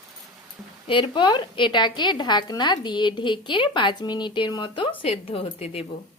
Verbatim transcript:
এরপর এটাকে ঢাকনা দিয়ে ঢেকে পাঁচ মিনিটের মতো সেদ্ধ হতে দেব।